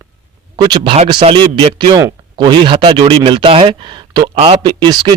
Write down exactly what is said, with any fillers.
कुछ भाग्यशाली व्यक्तियों को ही हथा जोड़ी मिलता है, तो आप इसके